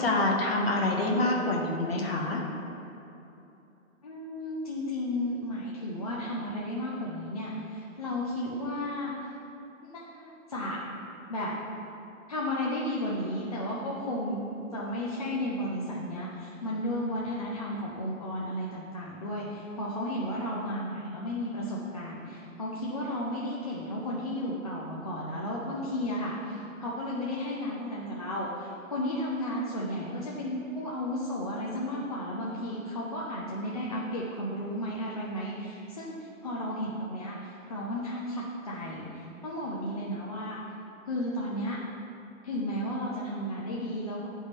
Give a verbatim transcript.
จะทำอะไรได้มากกว่านี้ไหมคะ? อืม จริง ๆ หมายถึงว่าทำอะไรได้มากกว่านี้เนี่ย เราคิดว่า น่าจะแบบทำอะไรได้ดีกว่านี้ แต่ว่าก็คงจะไม่ใช่ในบริษัทเนี้ย มันด้วยวัฒนธรรมขององค์กรอะไรต่าง ๆ ด้วย พอเขาเห็นว่าเรามาใหม่แล้วไม่มีประสบการณ์ เขาคิดว่าเราไม่ได้เก่งเท่าคนที่อยู่เก่ามาก่อนแล้ว แล้วบางทีอะค่ะ เขาก็เลยไม่ได้ให้งานพวกนั้นกับเรา คนที่ทำงานส่วนใหญ่ก็จะเป็นผู้อาวุโสอะไรเสียมากกว่า แล้วบางทีเขาก็อาจจะไม่ได้อัปเดตความรู้ไหม อะไรไหม ซึ่งพอเราเห็นตรงเนี้ย เราค่อนข้างขัดใจ ต้องบอกแบบนี้เลยนะว่า คือตอนเนี้ยถึงแม้ว่าเราจะทำงานได้ดี แล้วก็